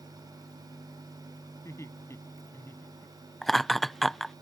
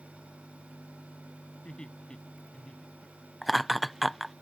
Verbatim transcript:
(no speech)